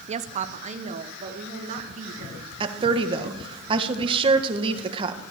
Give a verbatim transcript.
Yes, Papa, I know, but we will not be there. At thirty, though, I shall be sure to leave the cup.